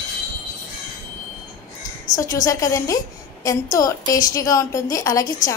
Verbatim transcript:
so చూసారు కదండి, ఎంతో టేస్టీగా ఉంటుంది, అలాగే